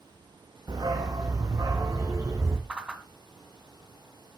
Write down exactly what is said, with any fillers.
(no speech)